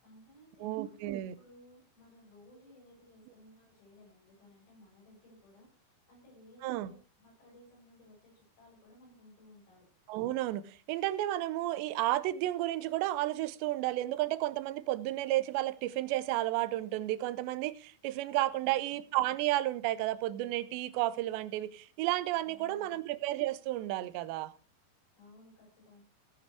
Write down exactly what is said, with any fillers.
Okay. ఇప్పుడు మనం రోజు ఏదైతే చేస్తున్నా చేయలేము. ఎందుకు అనంటే మన దగ్గర కూడా అంటే ఆ! వేరే ప్రదేశం నుండి వచ్చే చుట్టాలు కూడా మనకుంటూ ఉంటారు. అవునవును. ఏంటంటే మనము ఈ ఆతిథ్యం గురించి కూడా ఆలోచిస్తూ ఉండాలి. ఎందుకంటే కొంతమంది పొద్దున్నే లేచి వాళ్ళకి టిఫిన్ చేసే అలవాటుంటుంది. కొంతమంది టిఫిన్ కాకుండా ఈ పానీయాలుంటాయి కదా! పొద్దున్నే టీ, కాఫీలు వంటివి. ఇలాంటివన్నీ కూడా మనం అవునవును. ప్రిపేర్ చేస్తూ ఉండాలి కదా! అవును. ఖచ్చితంగా.